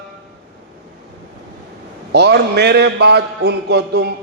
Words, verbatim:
और मेरे बाद उनको तुम